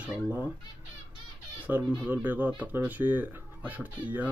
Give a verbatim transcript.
ما شاء الله. صار لهم هذول البيضات تقريبا شي عشرة ايام.